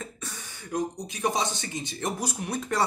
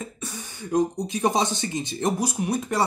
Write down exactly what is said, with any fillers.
eu, o que, que eu faço é o seguinte, eu busco muito pela